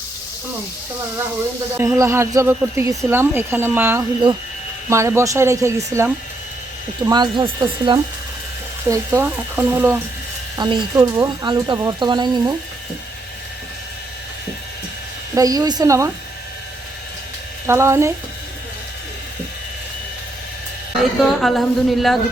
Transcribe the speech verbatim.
হলো হাট জবা করতে গেছিলাম, এখানে মা হইলো মারে বসায় রেখে গেছিলাম, একটু মাছ ভাজতেছিলাম। তো এই তো এখন হলো আমি ই করবো, আলুটা ভর্তা বানাই নিব। এটা ই হয়েছে না মা, তালা হয় নাই। এই তো আলহামদুলিল্লাহ